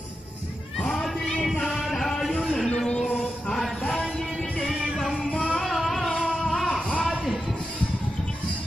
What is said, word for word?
ఆది నారాయణులను అడ్డంగి దేవమ్మ ఆది